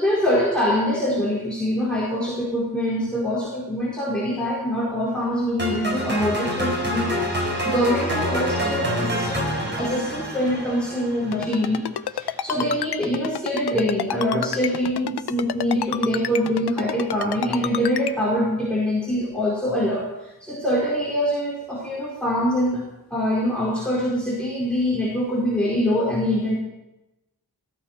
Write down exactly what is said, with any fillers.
There are certain challenges as well. If you see the high cost of equipment, the cost of equipments are very high. Not all farmers will be able to afford it. So the government has also assist- assistance when it comes to machinery. So they need, you know, skill training. A lot of skill training is needed to be there for doing high-tech farming, and internet power dependency is also a lot. So in certain areas of, you know, farms and uh, you know outskirts of the city, the network could be very low and the internet